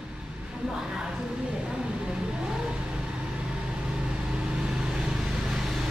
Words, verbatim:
Không loại nào trên kia để các mình